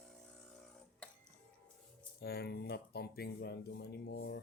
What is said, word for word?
I'm not pumping random anymore.